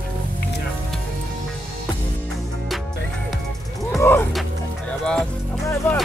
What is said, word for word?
Ya, Bang.